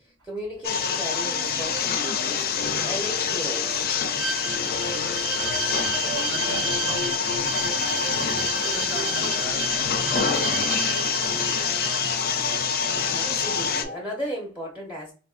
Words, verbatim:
Communicate to Daddy and report to me if any kids. Absolutely. Another important aspect